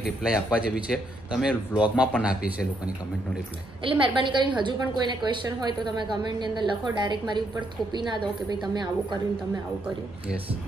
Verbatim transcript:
Reply આપવા જેવી છે, તમે વ્લોગમાં પણ આપીએ છીએ લોકોની કમેન્ટનો રિપ્લાય. એટલે મહેરબાની કરીને હજુ પણ કોઈને ક્વેશ્ચન હોય તો તમે કમેન્ટની અંદર લખો, ડાયરેક્ટ મારી ઉપર થોપી ના દો કે ભાઈ તમે આવું કર્યું તમે આવું કર્યું. યસ.